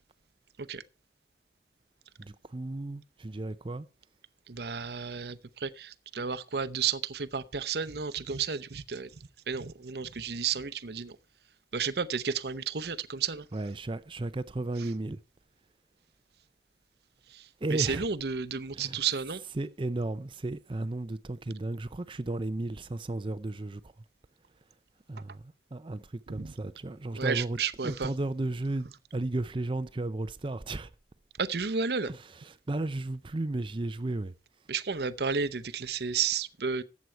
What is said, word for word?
Ok. Du coup, tu dirais quoi? Bah, à peu près. Tu dois avoir quoi? deux cents trophées par personne? Non, un truc comme ça. Du coup, tu dois. Mais non, mais non, parce que tu dis cent mille, tu m'as dit non. Bah, je sais pas, peut-être quatre-vingt mille trophées, un truc comme ça, non? Ouais, je suis à, je suis à quatre-vingt-huit mille. Mais Et c'est long de, de monter tout ça, non? c'est énorme. C'est un nombre de temps qui est dingue. Je crois que je suis dans les mille cinq cents heures de jeu, je crois. Un, un- un truc comme ça, tu vois. Genre, je dois Ouais, je, avoir je pourrais pas. autant d'heures de jeu à League of Legends qu'à Brawl Stars, tu vois. Ah, tu joues à LoL? Bah là, je joue plus, mais j'y ai joué, ouais. Mais je crois qu'on en a parlé, t'étais classé